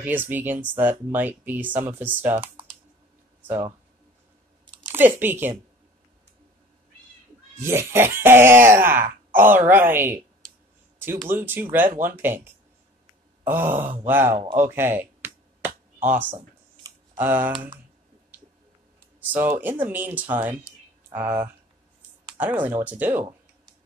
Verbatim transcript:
If he has beacons, that might be some of his stuff. So, fifth beacon. Yeah! Alright! Two blue, two red, one pink. Oh, wow. Okay. Awesome. Uh, so, in the meantime, uh, I don't really know what to do.